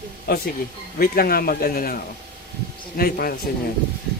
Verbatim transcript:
O sige, wait lang nga mag ano lang ako. Nay, para sa inyo.